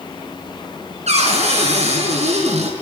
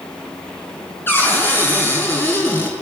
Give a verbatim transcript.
(no speech)